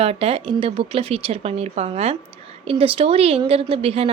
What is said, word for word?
டாட்டை இந்த புக்கில் ஃபீச்சர் பண்ணியிருப்பாங்க. இந்த ஸ்டோரி எங்கேருந்து பிகன்